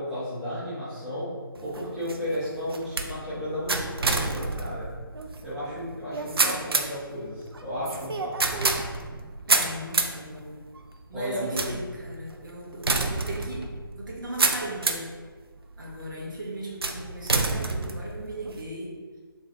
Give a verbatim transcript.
por causa da animação ou porque oferece uma, uma quebra da música. Cara, eu acho, eu acho que são essas coisas. Eu acho. Mas enfim, cara, eu vou ter que, vou ter que dar uma saída. Agora, infelizmente, eu comecei a agora eu me liguei.